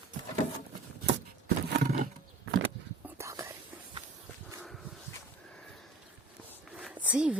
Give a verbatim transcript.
Так. Цей